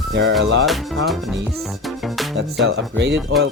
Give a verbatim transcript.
There are a lot of companies that sell upgraded oil